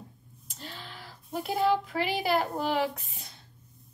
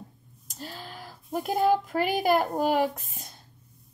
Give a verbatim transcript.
Look at how pretty that looks.